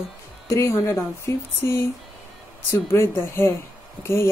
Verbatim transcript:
three hundred fifty to braid the hair. Okay,